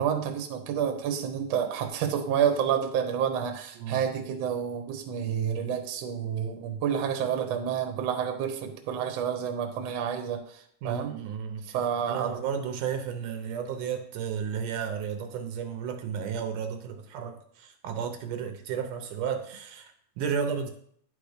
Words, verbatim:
هو انت جسمك كده تحس ان انت حطيته في ميه وطلعته تاني، اللي هو انا مم. هادي كده وجسمي ريلاكس و- وكل حاجه شغاله تمام، كل حاجه بيرفكت، كل حاجه شغاله زي ما تكون هي عايزه. فاهم؟ مم. ف انا برضو شايف ان الرياضه ديت اللي هي رياضات اللي زي ما بقول لك المائيه، والرياضات اللي بتحرك عضلات كبيره كتيره في نفس الوقت، دي الرياضه